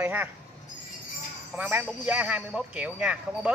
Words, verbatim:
ha. Còn mang bán đúng giá hai mươi mốt triệu nha, không có bớt.